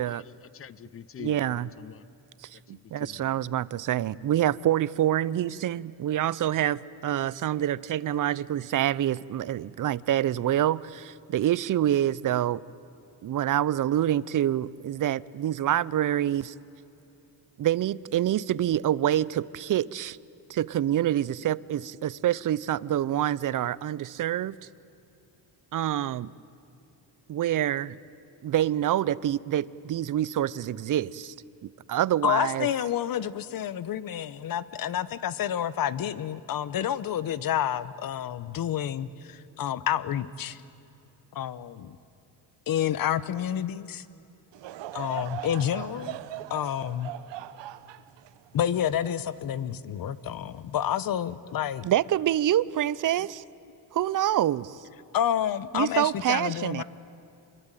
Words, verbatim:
Uh, yeah, that's what I was about to say. We have forty-four in Houston. We also have uh, some that are technologically savvy like that as well. The issue is, though, what I was alluding to is that these libraries, they need it needs to be a way to pitch to communities, except especially some, the ones that are underserved, um, where they know that the that these resources exist. Otherwise, oh, I stand one hundred percent in agreement, and I and I think I said it, or if I didn't, um, they don't do a good job um, doing um, outreach um, in our communities um, in general. Um, but yeah, that is something that needs to be worked on. But also, like, that could be you, Princess. Who knows? Um, You're I'm so passionate.